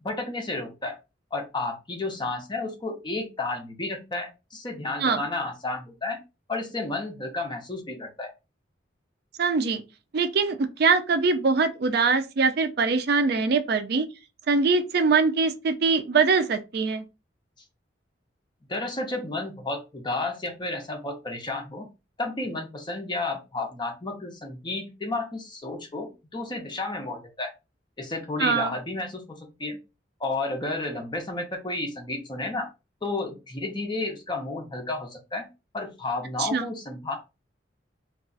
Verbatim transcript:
भटकने से रोकता है और आपकी जो सांस है उसको एक ताल में भी रखता है, जिससे ध्यान हाँ, लगाना आसान होता है और इससे मन हल्का महसूस भी करता है। समझी। लेकिन क्या कभी बहुत उदास या फिर परेशान रहने पर भी संगीत से मन की स्थिति बदल सकती है? दरअसल जब मन बहुत उदास या फिर ऐसा बहुत परेशान हो, तब भी मनपसंद या भावनात्मक संगीत दिमाग की सोच को दूसरी दिशा में मोड़ देता है। इससे थोड़ी हाँ, राहत भी महसूस हो सकती है। और अगर लंबे समय तक कोई संगीत सुने ना, तो धीरे धीरे उसका मूड हल्का हो सकता है और भावनाओं अच्छा। को संभाल